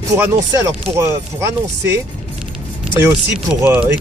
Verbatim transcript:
Pour annoncer, alors pour, euh, pour annoncer et aussi pour... Euh,